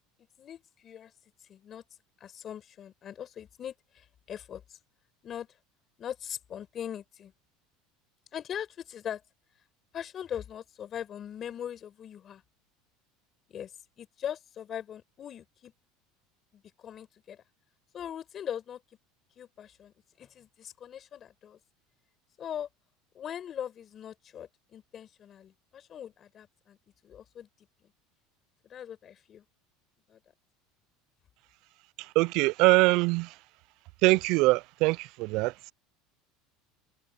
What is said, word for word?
It needs curiosity, not assumption, and also it needs effort, not not spontaneity. And the hard truth is that passion does not survive on memories of who you are. Yes, it just survives on who you keep becoming together. So routine does not keep kill passion. It's, it is disconnection that does. So when love is nurtured intentionally, passion would adapt and it will also deepen. So that's what I feel about that. Okay, um thank you uh, thank you for that.